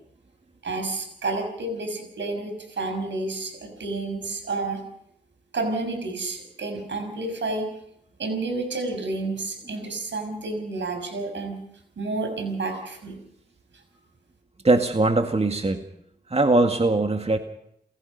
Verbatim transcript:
as collective discipline with families, teams, or communities can amplify individual dreams into something larger and more impactful. That's wonderfully said. I have also reflected